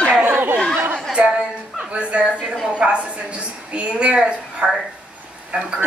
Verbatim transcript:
And Devin was there through the whole process, and just being there as part of group.